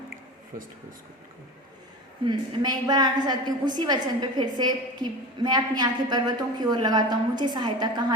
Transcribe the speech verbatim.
first हम्म मैं एक बार आना चाहती हूँ उसी वचन पे फिर से कि मैं अपनी आंखें पर्वतों की ओर लगाता हूँ, मुझे सहायता कहाँ